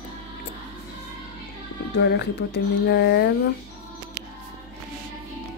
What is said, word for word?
Agora aqui pra terminar ela.